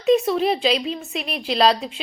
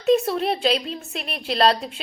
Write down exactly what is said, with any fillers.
ಸೂರ್ಯ ಜೈ ಭೀಮ್ ಸೇನೆ ಜಿಲ್ಲಾಧ್ಯಕ್ಷ